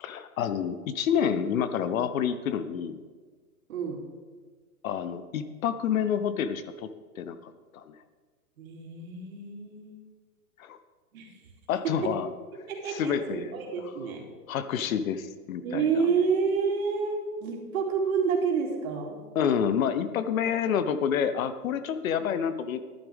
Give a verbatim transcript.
あの、いちねん今からワーホリ行くのに、うん。あの、いっぱくめのホテルしか取ってなかったね。えあとは、すべすごいてですね。白紙です、みたいな。ええ一泊分だけですか？うん、まあ、いっぱくめのとこで、あ、これちょっとやばいなと思っ